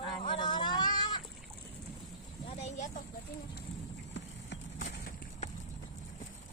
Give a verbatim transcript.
À, đó, đó, đó. Ra đây giả tục rồi chứ nha.